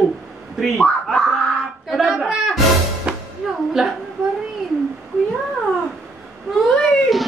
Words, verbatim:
three, abrakadabra! Lah, ano ba rin? Kuya! Uy!